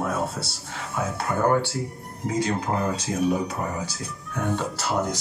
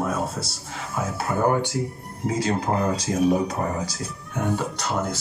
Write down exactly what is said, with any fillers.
my office. I had priority, medium priority and low priority. And Tanya